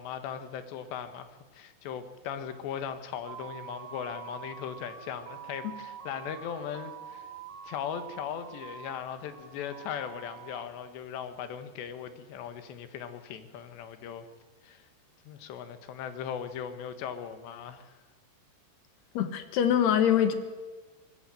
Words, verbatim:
我妈当时在做饭嘛，就当时锅上炒的东西忙不过来，忙得一头转向的，她也懒得给我们调调解一下，然后她直接踹了我两脚，然后就让我把东西给我弟，然后我就心里非常不平衡，然后就怎么说呢？从那之后我就没有叫过我妈。真的吗？因为这